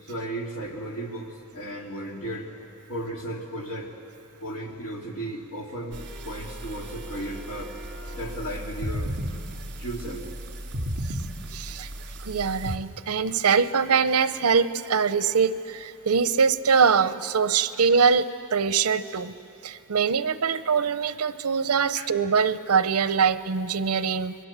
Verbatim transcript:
So I read psychology books and volunteered for research projects. Following curiosity often points towards a career path that's aligned with your true self. Yeah, right. And self-awareness helps uh, resist, resist uh, social pressure too. Many people told me to choose a stable career like engineering